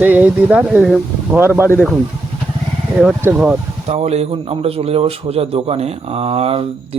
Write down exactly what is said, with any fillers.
এই দিদার ঘর বাড়ি দেখুন, এ হচ্ছে ঘর। তাহলে এখন আমরা চলে যাব সোজা দোকানে। আর